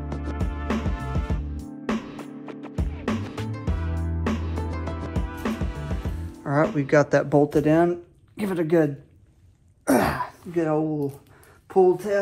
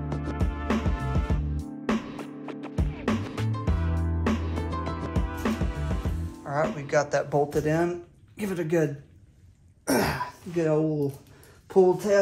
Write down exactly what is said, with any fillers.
All right, we've got that bolted in. Give it a good, good old pull test.